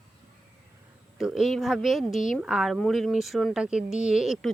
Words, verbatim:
তো এইভাবে ডিম আর মুড়ির মিশ্রণটাকে দিয়ে একটু